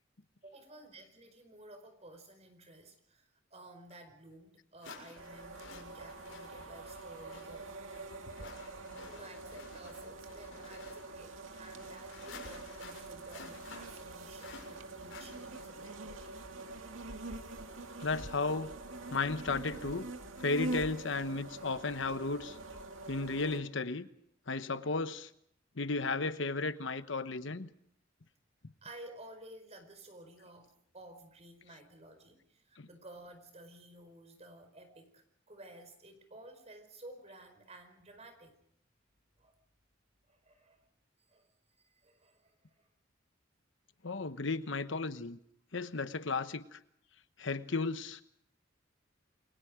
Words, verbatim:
It was definitely more of a personal interest um, that bloomed. Uh, I remember being captivated by stories of nuances uh, since when I was a kid, and that layered into the fascination with ancient civilization. That's how mine started too. Fairy tales and myths often have roots in real history. I suppose, did you have a favorite myth or legend? I always love the story of, of Greek mythology. The gods, the heroes, the epic quest, it all felt so grand and dramatic. Oh, Greek mythology. Yes, that's a classic. Hercules